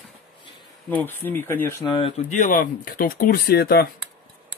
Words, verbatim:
Ну, сними, конечно, это дело. Кто в курсе, это